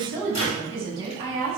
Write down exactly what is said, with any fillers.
Facilitator, isn't it? I asked